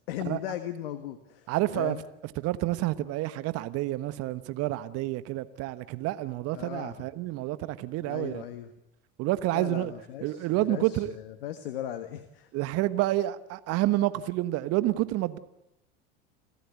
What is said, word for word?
ان ده اكيد موجود. عارف فاهم؟ افتكرت مثلا هتبقى ايه، حاجات عاديه مثلا سيجاره عاديه كده بتاع، لكن لا الموضوع طلع، اه فاهمني، الموضوع طلع كبير قوي. ايوه ايوه. والواد كان عايز لا لا، ينق- ما فيهاش ما الواد من كتر، فيهاش ما فيهاش سيجاره على ايه. هحكي لك بقى ايه اهم موقف في اليوم ده. الواد من كتر ما